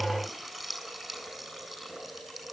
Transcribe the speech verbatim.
(no speech)